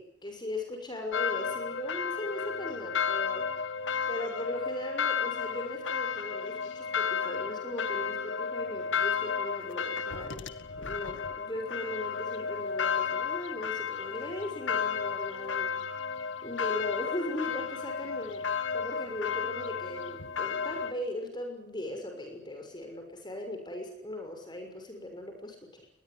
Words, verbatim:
que sí he escuchado y así, no, no se me hace tan mal, pero, pero por lo general, o sea, yo no es como que no escucho Spotify, no es como que en Spotify me guste ponerlo, o sea, no, yo normalmente siempre me voy a la música en inglés y me voy a lo que sacan, o sea, por ejemplo, lo que ponen de que el top, el top diez o veinte o cien, lo que sea de mi país, no, o sea, imposible, no lo puedo escuchar.